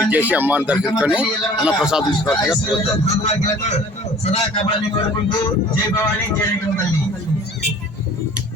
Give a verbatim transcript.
చేసి అమ్మవారిని దర్శించుకొని అన్న ప్రసాదం తీసుకోవాల్సిందిగా కోరుతాను.